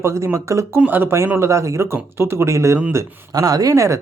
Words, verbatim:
பகுதி மக்களுக்கும் அது பயனுள்ளதாக இருக்கும் தூத்துக்குடியிலிருந்து. ஆனால் அதே நேரத்தில்